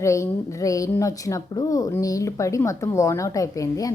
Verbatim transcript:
Rain rain వచ్చినప్పుడు నీళ్లు పడి మొత్తం వాన్ అవుట్ అయిపోయింది.